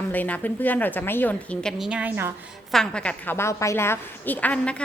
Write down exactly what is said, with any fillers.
เลยนะเพื่อนๆเราจะไม่โยนทิ้งกันง่ายๆเนาะฟังผักกาดขาวเบาไปแล้วอีกอันนะคะ